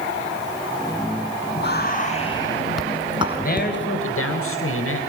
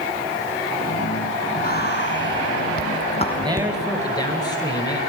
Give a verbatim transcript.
There's for the downstream.